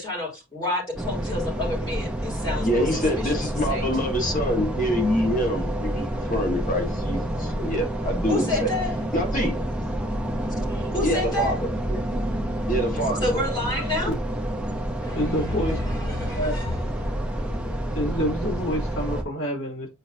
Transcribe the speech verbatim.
trying to ride the coattails of other men. It sounds yeah, he said, "This is my beloved son, hear ye him." He was referring to Christ Jesus. Yeah, I do. Who said that? Not me. Who yeah, said that? Father. Yeah, the Father. So we're lying now? Is the voice? Is there was a voice coming from heaven?